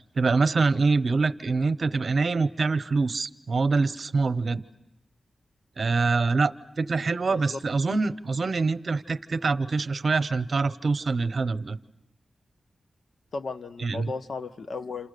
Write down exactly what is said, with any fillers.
تبقى مثلا ايه، بيقول لك ان انت تبقى نايم وبتعمل فلوس، وهو ده الاستثمار بجد. آه لا، فكرة حلوة، بس بالظبط. اظن اظن ان انت محتاج تتعب وتشقى شوية عشان تعرف توصل للهدف ده طبعا لان يعني. الموضوع صعب في الاول.